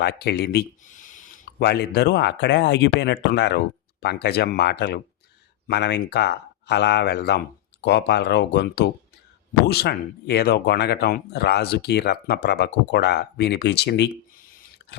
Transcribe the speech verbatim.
వాక్కెళ్ళింది. వాళ్ళిద్దరూ అక్కడే ఆగిపోయినట్టున్నారు. పంకజం మాటలు. మనం ఇంకా అలా వెళ్దాం. గోపాలరావు గొంతు. భూషణ్ ఏదో గొణగటం రాజుకి రత్నప్రభకు కూడా వినిపించింది.